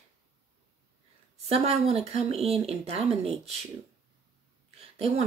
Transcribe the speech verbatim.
Somebody want to come in and dominate you. They want